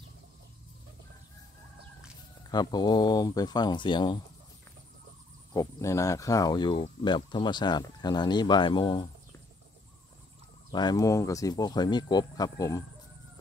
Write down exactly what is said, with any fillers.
ครับผมไปฟังเสียงกบในนาข้าวอยู่แบบธรรมชาติขณะนี้บ่ายโมงบ่ายโมงกับสีโบค่อยมีกบครับผม